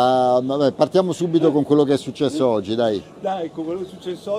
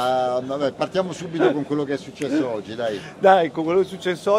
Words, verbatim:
Uh, vabbè, partiamo subito con quello che è successo oggi, dai. Dai, con quello che è successo oggi.